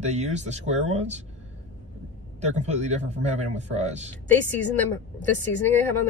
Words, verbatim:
they use, the square ones, they're completely different from having them with fries. They season them, the seasoning they have on them